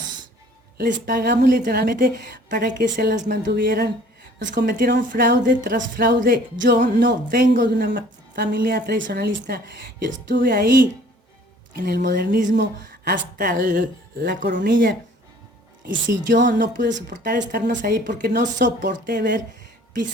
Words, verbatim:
Les pagamos literalmente para que se las mantuvieran. Nos cometieron fraude tras fraude. Yo no vengo de una familia tradicionalista. Yo estuve ahí en el modernismo hasta la coronilla. Y si yo no pude soportar estar más ahí porque no soporté ver